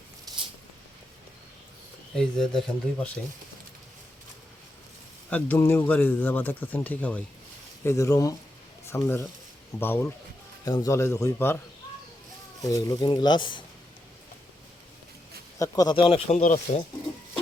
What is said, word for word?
এই যে দেখেন দুই পাশে একদম নিউ গাড়ি যাবা দেখতেছেন ঠিক ভাই। এই যে রুম সামনের বাউল, এখন জলে যে হুইপার, লুকিং গ্লাস, এক কথাতে অনেক সুন্দর আছে।